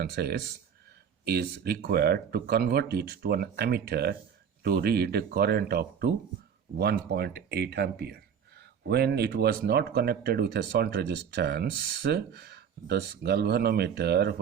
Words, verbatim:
says is required to convert it to an ammeter to read a current up to one point eight ampere. When it was not connected with a shunt resistance, this galvanometer